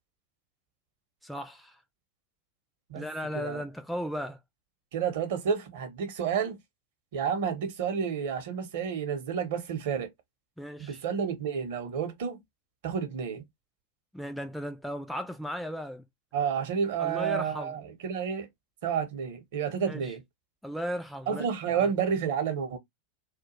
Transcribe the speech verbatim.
صح. لا بس لا لا لا، كده. انت قوي بقى. كده تلاتة صفر. هديك سؤال يا عم، هديك سؤال ي- عشان بس ايه ينزلك بس الفارق. ماشي. بالسؤال ده باتنين، لو جاوبته تاخد اتنين. ما- ده انت ده انت متعاطف معايا بقى. اه عشان يبقى الله يرحم. كده ايه، سبعة اتنين، يبقى تلاتة ماشي. اتنين. الله يرحم، أسرع ماشي يا حيوان عم. بري في العالم هو؟